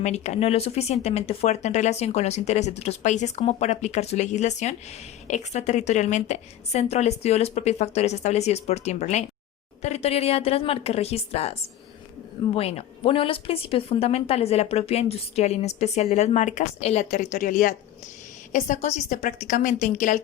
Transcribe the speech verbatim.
América no es lo suficientemente fuerte en relación con los intereses de otros países como para aplicar su legislación extraterritorialmente, centró el estudio de los propios factores establecidos por Timberlane. Territorialidad de las marcas registradas. Bueno, uno de los principios fundamentales de la propiedad industrial y en especial de las marcas es la territorialidad. Esta consiste prácticamente en que el